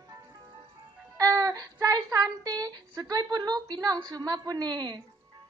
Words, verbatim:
เออใจซันตีสกอยปุ่นลูกพี่น้องชื่อมาปุ่นเน่